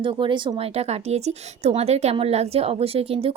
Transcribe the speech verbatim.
করে সময়টা কাটিয়েছি। তোমাদের কেমন লাগছে অবশ্যই কিন্তু